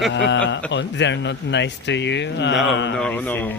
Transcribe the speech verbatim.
uh, oh, they're not nice to you? No, uh, no, no.